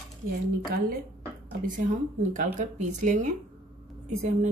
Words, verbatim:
यह निकाल ले। अब इसे हम निकाल कर पीस लेंगे। इसे हमने